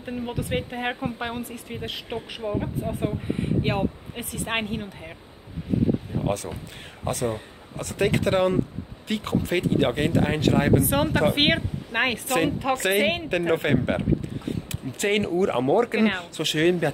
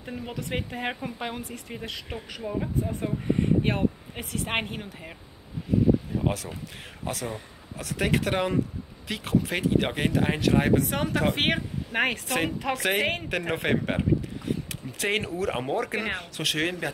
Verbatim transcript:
Dann, wo das Wetter herkommt, bei uns ist wieder stockschwarz. Also ja, es ist ein Hin und Her. Ja, also, also, also denkt daran, dick und fett in die Agenda einschreiben. Sonntag vier, nein, Sonntag zehnten November. Um zehn Uhr am Morgen, genau. So schön